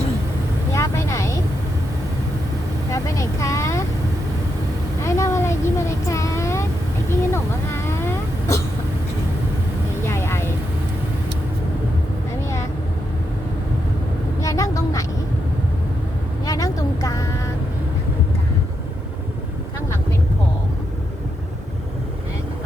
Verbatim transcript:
ย่าไปไหนย่าไปไหนคะไอ้ทำอะไรยิ้มอะไรคะไอ้กินขนมอะไรใหญ่ไอ้ไอ้เมียย่านั่งตรงไหนย่านั่งตรงกลางข้างหลังเป็นผม